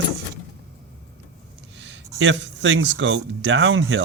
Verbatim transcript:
If things go downhill,